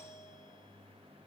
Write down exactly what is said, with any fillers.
(no speech)